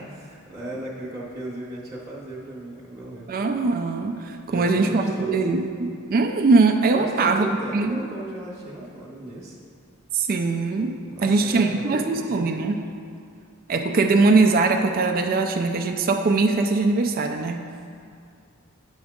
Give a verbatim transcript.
Né? Naquele copinhozinho que a tia fazia pra mim. Eu não lembro. Aham. Como a gente pode Gelatina. ter. Uhum. Eu Faz tanto amava. tempo que eu não como gelatina falando nisso. Sim. A gente tinha Nossa, muito mais costume, né? É porque demonizaram a coitada da gelatina, que a gente só comia em festa de aniversário, né?